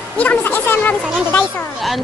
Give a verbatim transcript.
Dito kami sa S M Robinson and the Daiso.